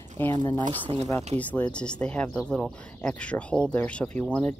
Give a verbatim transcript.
And the nice thing about these lids is they have the little extra hole there. So if you wanted